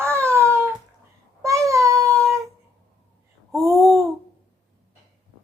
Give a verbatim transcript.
Ah, bye bye. Oh.